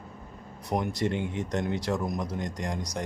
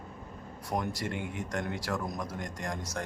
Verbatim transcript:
फोनची रिंग ही तन्वीच्या रूममधून येते आणि साई